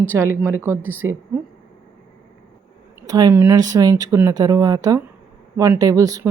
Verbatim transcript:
వేయించాలి మరి కొద్దిసేపు. ఫైవ్ మినిట్స్ వేయించుకున్న తర్వాత వన్ టేబుల్ స్పూన్